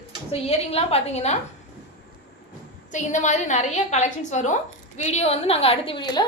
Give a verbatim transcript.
So இயரிங்லாம் பார்த்தீங்கன்னா so இந்த மாதிரி நிறைய கலெக்ஷன்ஸ் வரும். வீடியோ வந்து நாங்கள் அடுத்த வீடியோவில்